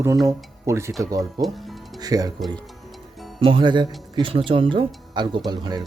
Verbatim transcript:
পুরনো পরিচিত গল্প শেয়ার করি। মহারাজা কৃষ্ণচন্দ্র আর গোপাল ভাঁড়ের